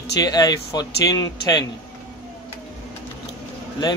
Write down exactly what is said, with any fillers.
T A fourteen ten.